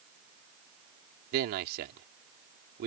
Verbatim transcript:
Then I said,